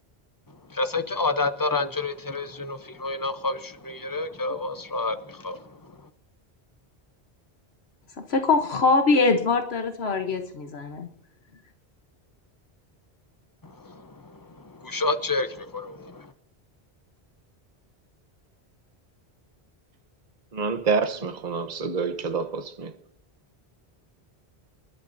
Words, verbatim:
کسایی که عادت دارن جلوی تلویزیون و فیلم و اینا خوابشون میگیره کراواس راحت میخوابه. فکر کن خوابی ادوارد داره تارگت میزنه. گوشات چرک میکنه. من درس میخونم صدای کلاپاس میاد.